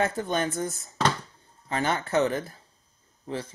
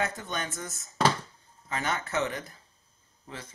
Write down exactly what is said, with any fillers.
Active lenses are not coated with